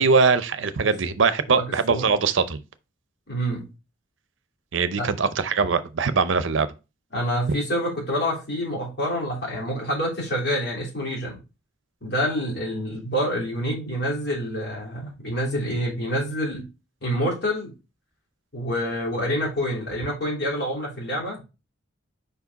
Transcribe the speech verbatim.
ايوه الح- الحاجات دي بحب بحب افضل اقعد اصطادهم. امم. يعني دي كانت اكتر حاجه ب- بحب اعملها في اللعبه. انا في سيرفر كنت بلعب فيه مؤخرا لح... يعني ممكن لحد دلوقتي شغال، يعني اسمه ليجن. ده ال- البار اليونيك بينزل آه، بينزل ايه بينزل امورتال و... وارينا كوين. الارينا كوين دي اغلى عملة في اللعبة.